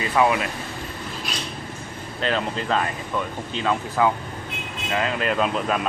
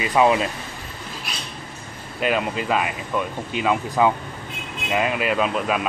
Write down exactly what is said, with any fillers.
phía sau này. Đây là một cái giải thổi không khí nóng phía sau. Đấy, đây là toàn bộ dàn